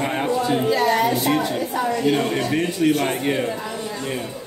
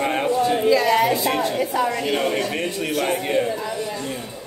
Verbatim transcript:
high altitude yeah, will get you. You know, eventually, like, yeah, yeah.